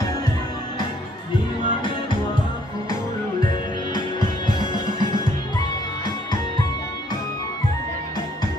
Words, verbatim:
(no speech)